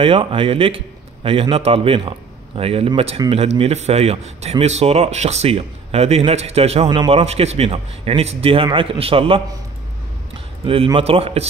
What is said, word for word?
هي هي ليك هي هنا طالبينها. هي لما تحمل هذا الملف هي تحميل الصوره الشخصيه، هذه هنا تحتاجها، هنا ما راهمش كاتبينها، يعني تديها معك ان شاء الله لما تروح